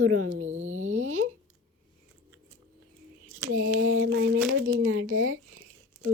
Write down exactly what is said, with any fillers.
Kurumi ve My Melody nerede?